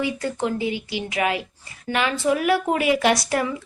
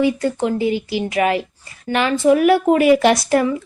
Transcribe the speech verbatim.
வைத்துக் கொண்டிருக்கின்றாய். நான் சொல்லக்கூடிய கஷ்டம்